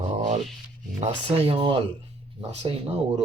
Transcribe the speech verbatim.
நசையால். நசைனா ஒரு